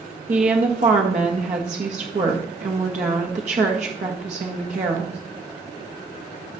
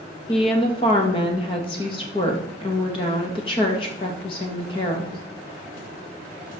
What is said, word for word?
He and the farm men had ceased work, and were down at the church practicing the carols.